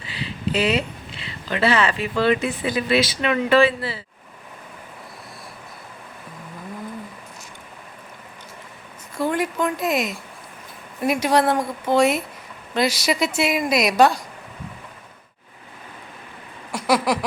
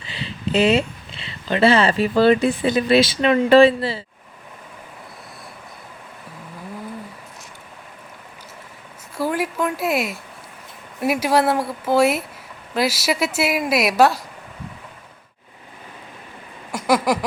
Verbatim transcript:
ഏ അവിടെ happy birthday celebration ഉണ്ടോ ഇന്ന്? സ്കൂളിൽ പോണ്ടേ? എന്നിട്ട് വാ നമുക്ക് പോയി ബ്രഷൊക്കെ ചെയ്യണ്ടേ? ബാ.